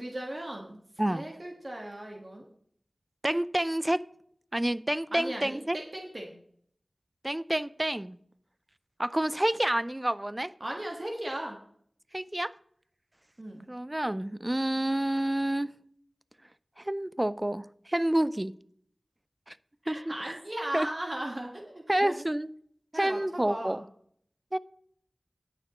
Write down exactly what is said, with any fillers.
보자면 세 응. 글자야, 이건. 땡땡색? 아니, 아니, 아니. 땡땡땡색? 땡땡땡. 땡땡땡. 아, 그럼 색이 아닌가 보네? 아니야, 색이야. 색이야? 응. 그러면, 음, 햄버거, 햄부기. 아니야. 햄, 맞춰봐, 햄버거. 맞춰봐.